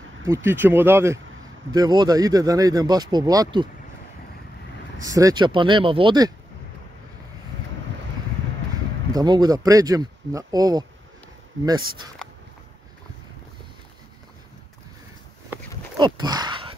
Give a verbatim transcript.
Utićemo odavde gde voda ide, da ne idem baš po blatu. Sreća pa nema vode. Da mogu da pređem na ovo mesto. Opa!